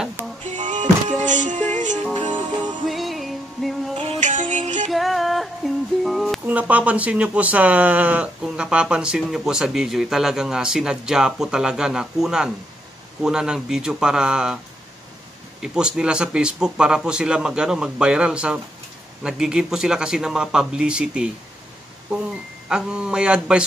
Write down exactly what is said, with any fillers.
Kung napapansin niyo po sa kung napapansin niyo po sa video, eh, talagang uh, sinadya po talaga na kunan kunan ng video para i-post nila sa Facebook para po sila mag-ano, mag-viral sa nagiging po sila kasi ng mga publicity. Kung ang may advice